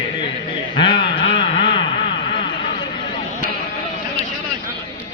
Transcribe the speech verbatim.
हाँ हाँ हाँ